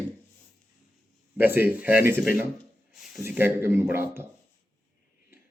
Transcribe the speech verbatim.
ਵੈਸੇ ਹੈ ਨਹੀਂ ਸੀ ਪਹਿਲਾਂ, ਤੁਸੀਂ ਕਹਿ ਕੇ ਮੈਨੂੰ ਬਣਾ ਦਿੱਤਾ।